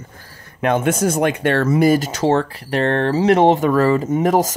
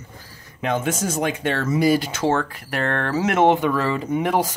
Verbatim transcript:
Now this is like their mid-torque, their middle of the road, middle